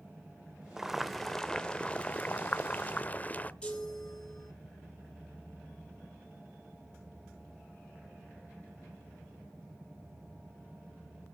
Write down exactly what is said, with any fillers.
(no speech)